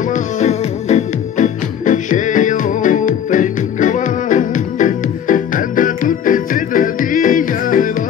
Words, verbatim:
(no speech)